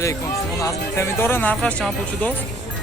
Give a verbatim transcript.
Alaykum. Pomidorlar narxi qancha bo'ldi do'st?